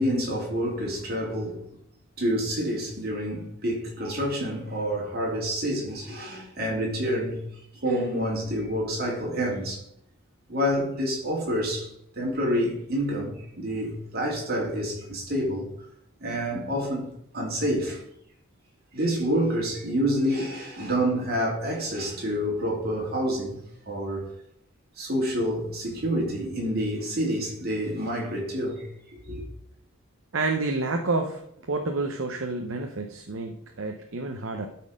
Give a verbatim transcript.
Millions of workers travel to cities during peak construction or harvest seasons and return home once the work cycle ends. While this offers temporary income, the lifestyle is unstable and often unsafe. These workers usually don't have access to proper housing or social security in the cities they migrate to. And the lack of portable social benefits make it even harder.